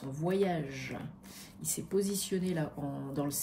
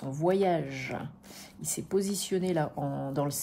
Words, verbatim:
en voyage. Il s'est positionné là en, dans le